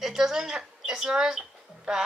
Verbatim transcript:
It doesn't, it's not as bad.